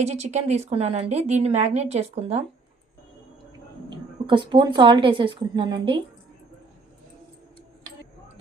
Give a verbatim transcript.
KG chicken తీసుకున్నానండి. దీన్ని magnet చేసుకుందాం. ఒక స్పూన్ సాల్ట్ వేసేసుకుంటున్నానండి.